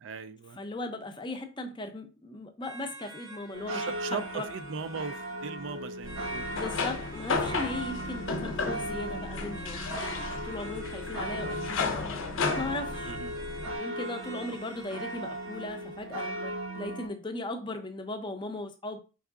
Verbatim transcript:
أيوه. فاللي هو بابقى في أي حتة مكر م م ماسكة في إيد ماما، اللي هو مش ش شابطة في هاتحرك. إيد ماما وفي ديل ماما زي ما بيقولوا. بالضبط، ما أعرفش ليه يمكن ده كان خوف زيادة بقى منهم، طول عمرهم خايفين عليَّ وقافلين ما أعرفش، اهم. يمكن أنا طول عمري برضه دايرتي مقفولة، ففجأة لمّا لقيت إن الدنيا أكبر من إن بابا وماما وصحاب